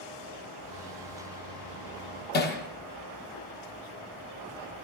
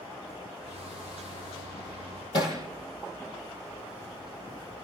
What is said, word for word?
(no speech)